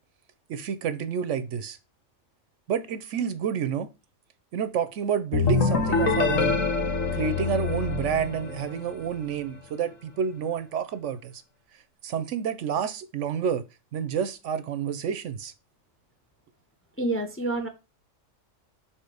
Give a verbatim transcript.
if we continue like this. But it feels good, you know. You know, talking about building something of our own, creating our own brand and having our own name so that people know and talk about us. Something that lasts longer than just our conversations. Yes, you are